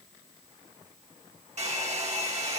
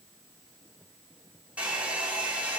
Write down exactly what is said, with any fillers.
(no speech)